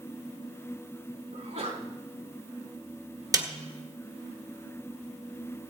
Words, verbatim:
(no speech)